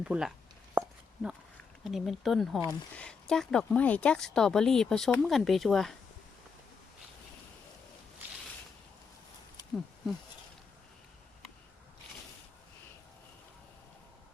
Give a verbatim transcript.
พุ่นละเนาะอันนี้เป็นต้นหอมจักดอกไม้จักสตรอเบอรี่ผสมกันไปทัว